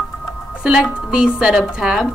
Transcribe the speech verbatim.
Select the Setup tab